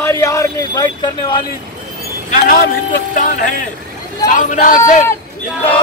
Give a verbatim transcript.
हमारी army fight करने वाली का नाम हिंदुस्तान है। सामना से